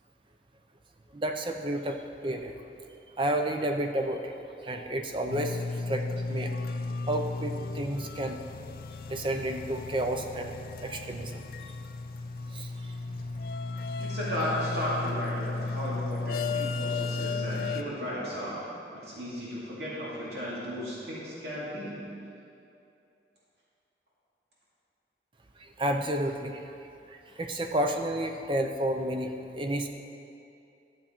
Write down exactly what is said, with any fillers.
That's a brutal period. I have read a bit about it, and it's always struck me how quick things can descend into chaos and extremism. It's a dark, stark reminder of how democracy processes and human rights are. It's easy to forget how fragile those things can be. Absolutely. It's a cautionary tale for many any